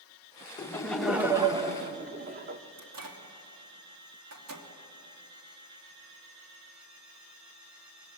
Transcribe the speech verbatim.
(no speech)